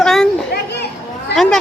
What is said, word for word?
An? An ba?